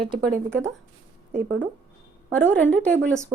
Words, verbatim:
గట్టిపడింది కదా. ఇప్పుడు మరో రెండు టేబుల్ స్పూన్